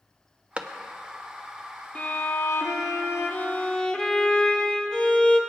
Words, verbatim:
(no speech)